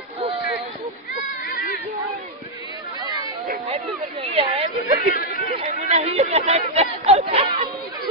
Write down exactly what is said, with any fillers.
Em muốn đi, em muốn đi.